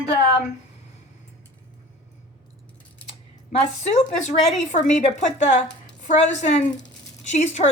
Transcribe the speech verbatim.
And um, my soup is ready for me to put the frozen cheese tortilla